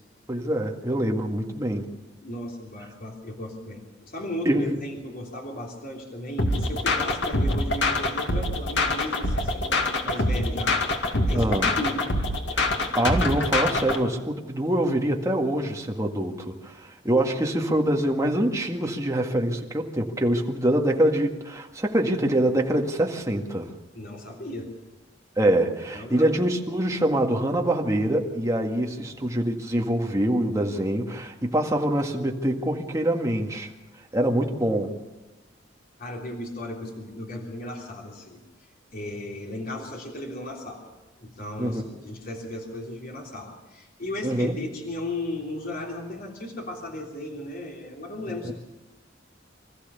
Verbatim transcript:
Pois é, eu lembro muito bem. Nossa, bastante, eu gosto bem. Sabe um outro desenho que eu gostava bastante também? E se eu pegasse pra ver hoje, eu ia ver mais velho já. É Scooby-Doo. Ah, não, fala sério, o Scooby-Doo eu veria até hoje sendo adulto. Eu acho que esse foi o desenho mais antigo assim, de referência que eu tenho, porque o Scooby-Doo é da década de. Você acredita? Ele é da década de sessenta. Não sabia. É, Não ele é de um sabia. estúdio chamado Hanna-Barbera, e aí esse estúdio ele desenvolveu o desenho e passava no S B T corriqueiramente. Era muito bom. Cara, eu tenho uma história com o Scooby-Doo que é muito engraçada, assim. É, lá em casa só tinha televisão na sala. Então, se Uhum, a gente quisesse ver as coisas, a gente via na sala. E o S B T uhum, tinha um- uns horários alternativos para passar desenho, né? Agora eu não lembro se